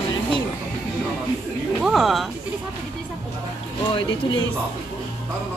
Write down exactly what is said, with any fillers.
Wah. Dia tulis apa? Dia tulis apa? Oh, dia tulis